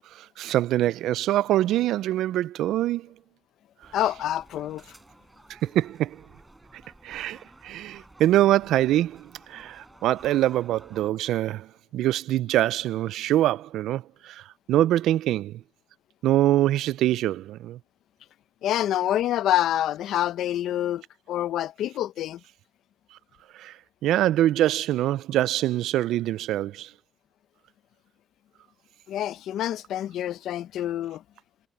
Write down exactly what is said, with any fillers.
Something like uh, so a Korean remembered toy. Oh, approve. You know what, Heidi? What I love about dogs, uh, because they just you know show up. You know, no overthinking, no hesitation. You know. Yeah, not worrying about how they look or what people think. Yeah, they're just you know just sincerely themselves. Yeah, humans spend years trying to